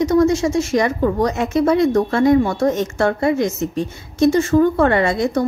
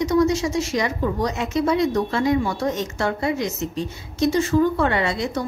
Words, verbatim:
তোমাদের সাথে শেয়ার করব একেবারে দোকানের মতো এক তরকার রেসিপি। কিন্তু শুরু করার আগে